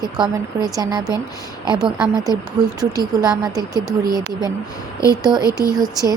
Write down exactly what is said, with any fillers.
Comment করে জানাবেন এবং আমাদের ভুল ত্রুটিগুলো আমাদেরকে ধরিয়ে দিবেন। এই তো এটি হচ্ছে